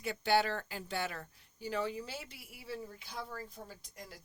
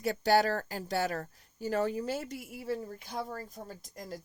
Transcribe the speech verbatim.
get better and better. You know, you may be even recovering from a, an